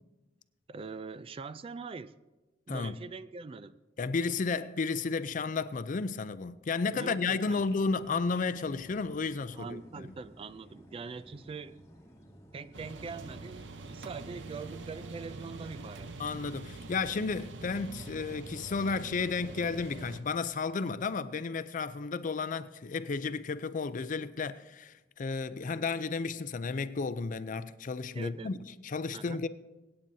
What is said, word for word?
Ee, şahsen hayır. Böyle bir şey Tamam. denk gelmedim. Yani birisi de birisi de bir şey anlatmadı değil mi sana bunu? Yani ne kadar Yok yok. yaygın olduğunu anlamaya çalışıyorum. O yüzden soruyorum. An, tabii tabii anladım. Yani açıkçası pek denk gelmedi. Sadece gördüklerim televizyondan ibaret. Anladım. Ya şimdi ben e, kişisel olarak şeye denk geldim birkaç. Bana saldırmadı ama benim etrafımda dolanan epeyce bir köpek oldu. Özellikle e, hani daha önce demiştim sana emekli oldum ben de artık Evet çalışmıyorum. evet. Çalıştığımda Aha.